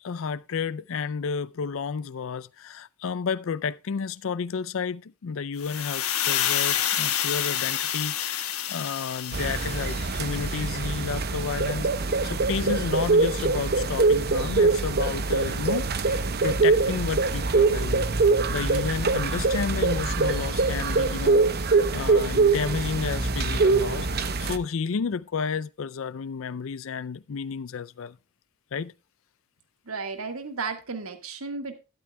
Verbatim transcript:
a heart rate and uh, prolongs wars. Um, by protecting historical site, the U N helps preserve shared identity uh, that help communities heal after violence. So peace is not just about stopping harm; it's about uh, you know protecting what people value. The U N understand the emotional loss can be you know uh, damaging as physical loss. So healing requires preserving memories and meanings as well, right? Right. I think that connection bet-